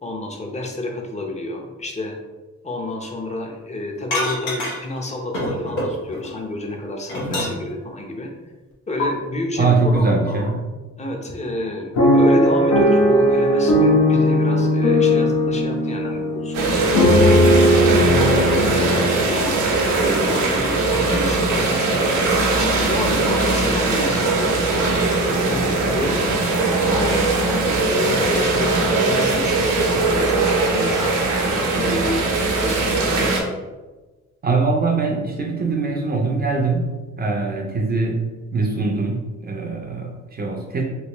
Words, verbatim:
Ondan sonra derslere katılabiliyor. İşte, ondan sonra, eee, tabii orada tabii finansal dataları falan da tutuyoruz. Hangi hoca ne kadar saat derse girdi falan gibi. Böyle büyükçe bir A, çok program güzelmiş ya. Evet, eee, öyle devam ediyoruz. Bu LMS bi bizi biraz, eee, iş hayatında şey yaptı yani, hani, uluslararası projelere İşte, bu aynı zamanda seyahat konusunda da çok fazla destek oluyor. Eee, işte, başvuru şartlarında vesaire konuşuyoruz. Abi valla ben işte bitirdim, mezun oldum, geldim. Eee, tezimi sundum. Eee, şey olsun, tez